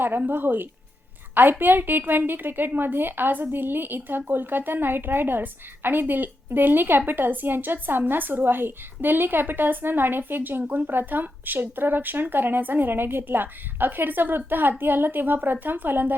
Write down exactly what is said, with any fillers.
प्रारंभ होईल. I P L T twenty क्रिकेटमध्ये आज दिल्ली इथं कोलकाता नाईट रायडर्स आणि दिल दिल्ली कॅपिटल्स यांच्यात सामना सुरू आहे. दिल्ली कॅपिटल्सनं नाणेफेक जिंकून प्रथम क्षेत्ररक्षण करण्याचा निर्णय घेतला. अखेरचं वृत्त हाती आलं तेव्हा प्रथम फलंदाजी